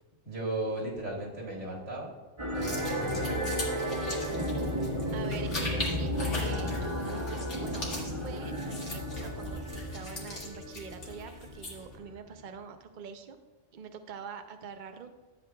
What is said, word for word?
Yo literalmente me levantaba. A ver, yo sí, porque, pues, bueno, eso fue en esa época cuando estaba en, la, en bachillerato ya, porque yo, a mí me pasaron a otro colegio y me tocaba agarrar ru-